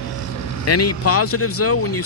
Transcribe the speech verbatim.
Any positives, though, when you